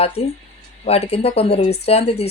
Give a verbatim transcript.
వాటి కింద కొందరు విశ్రాంతి